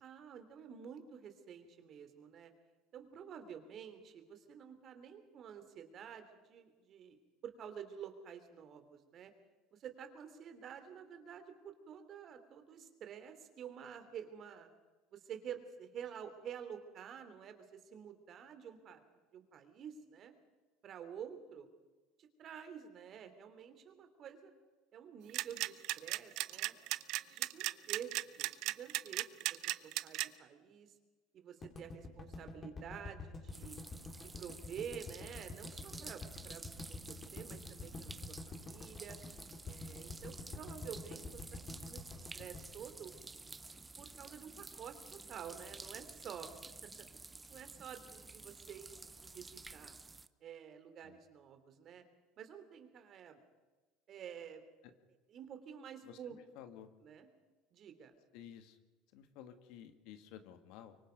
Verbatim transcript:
Ah, então é muito recente mesmo, né. Então provavelmente você não está nem com a ansiedade de de por causa de locais novos, né. Você está com ansiedade na verdade por toda todo o estresse que uma re uma você re se relau realocar, não é, você se mudar de um pa de um país, né, pra outro, te traz, né. Realmente é uma coisa é um nível de estresse, né, gigantesco, gigantesco você trocar de país e você ter a responsabilidade de de prover, né, não só pra pra você, mas também pra sua família. Eh, então provavelmente você está sentindo esse estresse todo por causa de um pacote total, né, não é só não é só de de você ir visitar, eh, lugares novos, né. Mas vamos tentar, eh eh, É, ir um pouquinho mais você me fundo, falou né. Diga. isso, você me falou que isso é normal.